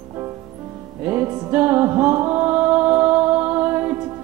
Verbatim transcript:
It's the heart